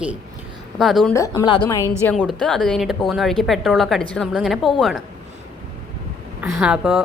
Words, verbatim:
Okay, അപ്പോൾ അതുകൊണ്ട് നമ്മൾ അത് മൈൻഡ് ചെയ്യാൻ കൊടുത്ത് അത് കഴിഞ്ഞിട്ട് പോകുന്ന വഴിക്ക് പെട്രോളൊക്കെ അടിച്ചിട്ട് നമ്മളിങ്ങനെ പോവുകയാണ്. അപ്പോൾ